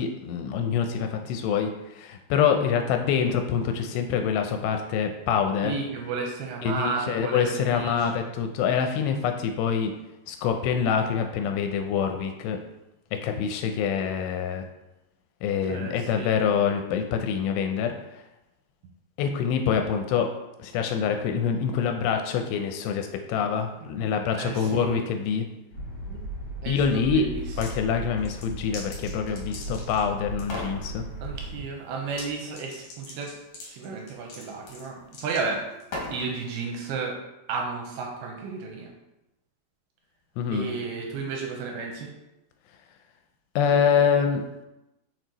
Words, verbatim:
mh, ognuno si fa i fatti suoi, però in realtà dentro appunto c'è sempre quella sua parte powder Sì, che vuole essere che amato, dice vuole vuole essere essere amata e visto. tutto, e alla fine infatti poi scoppia in lacrime appena vede Warwick e capisce che è, è- Cioè, è sì. davvero il, il patrigno Vender, e quindi poi appunto si lascia andare que- in quell'abbraccio che nessuno si aspettava, nell'abbraccio Eh con sì. Warwick e Vi. È Io stato lì qualche bellissimo. lacrima mi è sfuggita perché proprio ho visto powder, non jeans. Anch'io. A me lì s- è sfuggita sicuramente qualche lacrima. Poi vabbè, io di Jinx amo un sacco anche l'ironia. Mhm. E tu invece cosa ne pensi? Ehm,